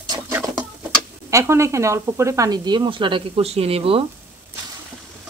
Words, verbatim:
এখন এখানে অল্প করে পানি দিয়ে মশলাটাকে কষিয়ে নেব।